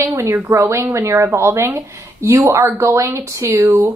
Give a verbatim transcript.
when you're growing, when you're evolving, you are going to